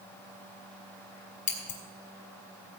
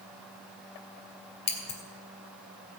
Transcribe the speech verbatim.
(no speech)